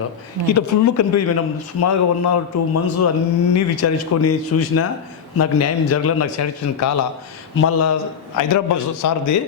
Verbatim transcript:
ఇట్లా ఫుల్ కనిపించింది మేడం. సుమారుగా వన్ ఆర్ టూ మంత్స్ అన్నీ విచారించుకొని చూసినా నాకు న్యాయం జరగలేదు, నాకు సాటిస్ఫాక్షన్ కాల. మళ్ళా హైదరాబాద్ సార్ది